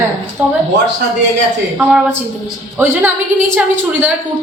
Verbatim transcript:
তবে বর্ষা দিয়ে গেছে আমার আবার চিন্তা নেই। ওই জন্য আমি কি নিয়েছি, আমি চুড়িদার কুর্তি